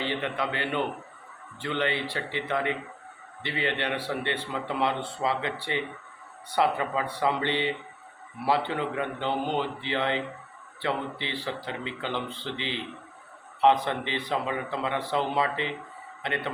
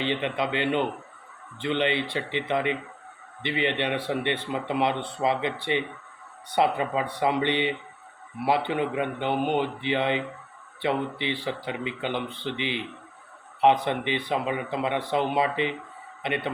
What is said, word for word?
તથા બહેનો, જુલાઈ છઠ્ઠી તારીખ દિવ્ય ધ્યાન સંદેશમાં તમારું સ્વાગત છે. શાસ્ત્રપાઠ સાંભળીએ. માથ્યુનો ગ્રંથ નવમો અધ્યાય ચૌદથી સત્તરમી કલમ સુધી. આ સંદેશ સાંભળનાર તમારા સૌ માટે અને